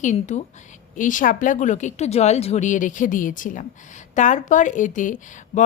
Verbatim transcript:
কিন্তু এই শাপলাগুলোকে একটু জল ঝরিয়ে রেখে দিয়েছিলাম। তারপর এতে